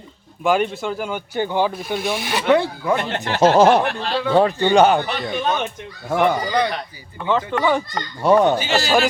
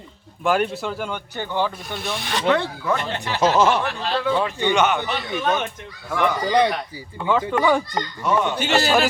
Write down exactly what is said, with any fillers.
বাড়ি বিসর্জন হচ্ছে, ঘট বিসর্জন, ঘট তোলা হচ্ছে, ঘট তোলা হচ্ছে, সরি